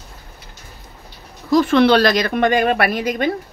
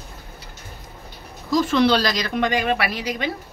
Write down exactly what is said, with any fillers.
খুব সুন্দর লাগে, এরকমভাবে একবার বানিয়ে দেখবেন।